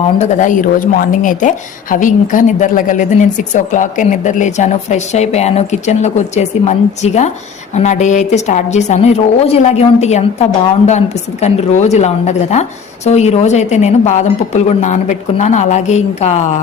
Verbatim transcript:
బాగుంది కదా. ఈ రోజు మార్నింగ్ అయితే అవి ఇంకా నిద్ర లగలేదు. నేను సిక్స్ ఓ క్లాక్ నిద్ర లేచాను, ఫ్రెష్ అయిపోయాను, కిచెన్లోకి వచ్చేసి మంచిగా నా డే అయితే స్టార్ట్ చేశాను. ఈ రోజు ఇలాగే ఉంటే ఎంత బాగుండో అనిపిస్తుంది, కానీ రోజు ఇలా ఉండదు కదా. సో ఈ రోజు అయితే నేను బాదం పప్పులు కూడా నానబెట్టుకున్నాను. అలాగే ఇంకా